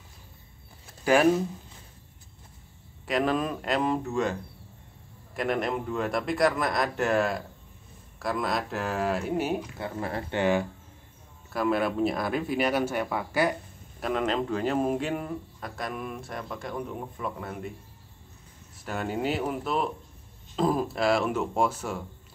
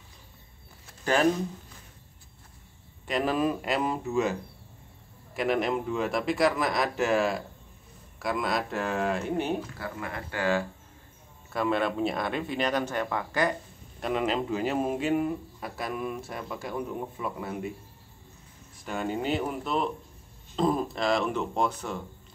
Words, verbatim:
dan Canon M dua. Canon M dua, tapi karena ada karena ada ini, karena ada kamera punya Arif, ini akan saya pakai. Canon M dua nya mungkin akan saya pakai untuk ngevlog nanti. Sedangkan ini untuk uh, untuk pose.